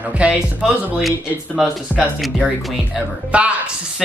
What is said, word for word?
Okay, supposedly it's the most disgusting Dairy Queen ever. Facts.